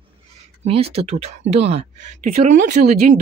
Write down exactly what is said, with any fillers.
Место тут. Да. Ты все равно целый день